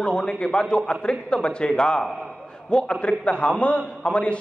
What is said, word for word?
होने के बाद जो अतिरिक्त बचेगा वो अतिरिक्त हम हमारी